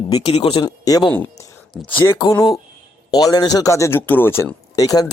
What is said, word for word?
বিক্রি করছেন এবং যে কোনো অনলাইনের কাজে যুক্ত রয়েছেন, এখান